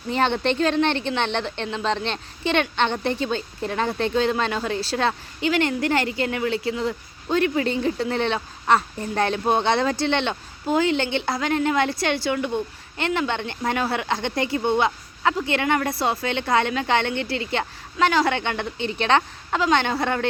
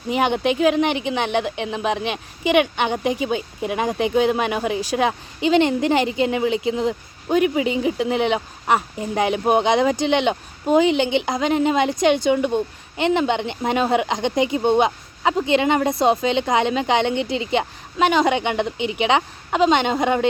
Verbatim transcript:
നീ അകത്തേക്ക് വരുന്നതായിരിക്കും നല്ലത് എന്നും പറഞ്ഞ് കിരൺ അകത്തേക്ക് പോയി. കിരൺ അകത്തേക്ക് പോയത് മനോഹർ ഈശ്വര ഇവൻ എന്തിനായിരിക്കും എന്നെ വിളിക്കുന്നത്, ഒരു പിടിയും കിട്ടുന്നില്ലല്ലോ. ആ എന്തായാലും പോകാതെ പറ്റില്ലല്ലോ, പോയില്ലെങ്കിൽ അവൻ എന്നെ വലിച്ചഴിച്ചുകൊണ്ട് പോകും എന്നും പറഞ്ഞ് മനോഹർ അകത്തേക്ക് പോവുക. അപ്പോൾ കിരൺ അവിടെ സോഫയിൽ കാലുമേ കാലം കെട്ടിയിരിക്കുക. മനോഹറെ കണ്ടതും ഇരിക്കടാ. അപ്പോൾ മനോഹർ അവിടെ